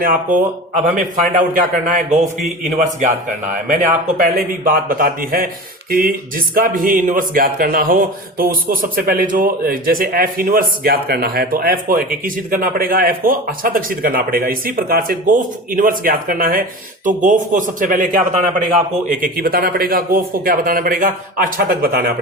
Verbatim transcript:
आपको अब हमें फाइंड आउट क्या करना है, गॉफ की इनवर्स ज्ञात करना है। मैंने आपको पहले भी बात बता दी है कि जिसका भी इनवर्स ज्ञात करना हो तो उसको सबसे पहले जो जैसे एफ इनवर्स ज्ञात करना है तो एफ को एक ही सिद्ध करना पड़ेगा, एफ को अशातक सिद्ध करना पड़ेगा। इसी प्रकार से गॉफ इनवर्स ज्ञात करना है तो गॉफ को सबसे पहले क्या बताना पड़ेगा, आपको एक एक ही बताना पड़ेगा, गॉफ को क्या बताना पड़ेगा, अशातक बताना पड़ेगा।